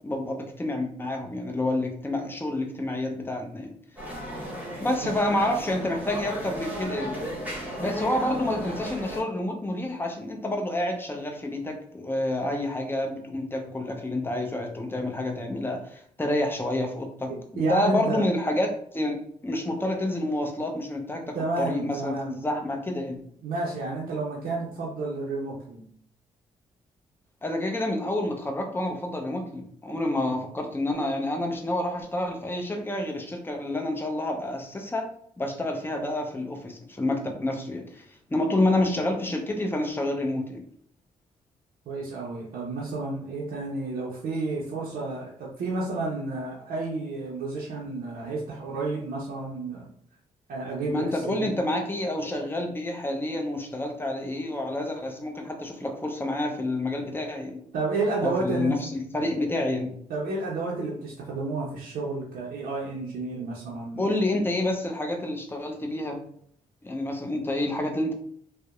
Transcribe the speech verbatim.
بابقى باجتمع معاهم يعني، اللي هو الاجتماع الشغل الاجتماعيات بتاعنا يعني. بس بقى ما اعرفش انت محتاج ايه اكتر من كده يعني. بس هو برضه ما تنساش ان الشغل الريموت مريح، عشان انت برضه قاعد شغال في بيتك، آه، اي حاجه بتقوم تاكل الاكل اللي انت عايزه، عايز تقوم تعمل حاجه تعملها، تريح شويه في اوضتك. ده يعني برضه من انت الحاجات يعني، مش مضطر تنزل مواصلات، مش محتاج تاخد طريق تمام مثلا في تمام الزحمه كده يعني. ماشي، يعني انت لو مكاني تفضل الريموتلي. انا كده كده من اول ما اتخرجت وانا بفضل ريموتلي، عمري ما فكرت ان انا يعني، انا مش ناوي اروح اشتغل في اي شركه غير الشركه اللي انا ان شاء الله هبقى اسسها، بشتغل فيها بقى في الاوفيس في المكتب نفسه يعني. انما طول ما انا مش شغال في شركتي فانا شغال ريموتلي. كويس أوي. طب مثلا إيه تاني لو في فرصة؟ طب في مثلا أي بوزيشن هيفتح قريب مثلا أجيب ما انت تقول لي انت السي معاك ايه او شغال بايه حاليا واشتغلت على ايه، وعلى هذا الاساس ممكن حتى اشوف لك فرصه معايا في المجال بتاعي يعني، طب إيه او في الأدوات اللي نفس الفريق بتاعي يعني. طب إيه الأدوات اللي بتستخدموها في الشغل ك إيه آي engineer مثلا؟ قول لي انت ايه بس الحاجات اللي اشتغلت بيها يعني، مثلا انت ايه الحاجات اللي انت